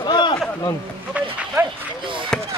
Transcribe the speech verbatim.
Vâng.